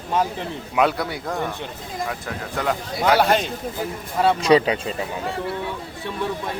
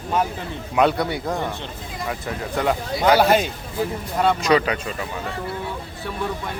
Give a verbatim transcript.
माल कमी माल कमी का? अच्छा अच्छा चला माल आहे पण खराब छोटा छोटा माल आहे तो शंभर रुपये